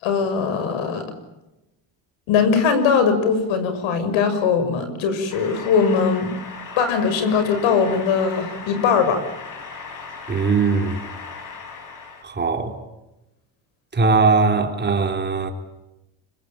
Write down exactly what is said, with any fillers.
呃，能看到的部分的话，应该和我们就是和我们半个身高就到我们的一半儿吧。嗯，好，它呃